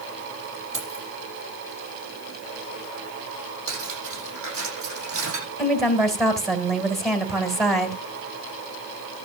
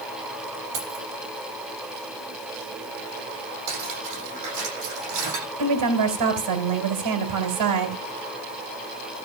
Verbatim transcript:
Henry Dunbar stopped suddenly with his hand upon his side.